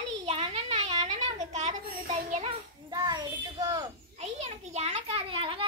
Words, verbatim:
யானை யானை உங்க காதை கொஞ்சம் தரீங்களா? இந்தா எடுத்துக்கோ. ஐ எனக்கு யானை காது அழகா